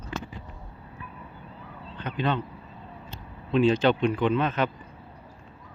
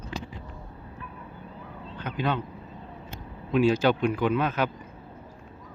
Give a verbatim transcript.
ครับพี่น้องมื้อนี้เจ้าปืนกลมากครับ